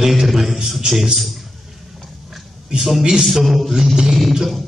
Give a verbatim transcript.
Non è mai successo. Mi sono visto lì dentro